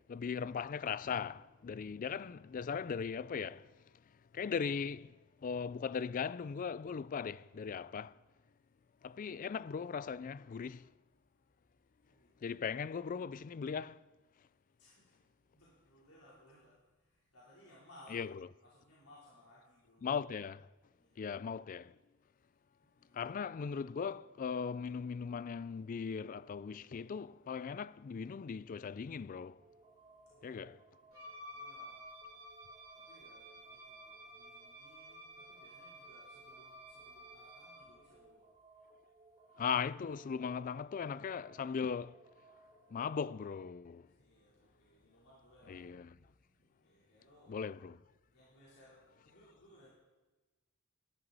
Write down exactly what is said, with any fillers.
lebih rempahnya kerasa. Dari dia kan dasarnya dari apa ya? Kayak dari oh, bukan dari gandum, gue gue lupa deh dari apa. Tapi enak bro rasanya, gurih. Jadi pengen gue bro habis ini beli ah. Iya bro. Malt ya, ya malt ya. Karena menurut gue uh, minum-minuman yang bir atau whisky itu paling enak diminum di cuaca dingin bro. Ya gak? Nah itu sebelum hangat-hangat tuh enaknya sambil mabok bro. Iya, boleh bro.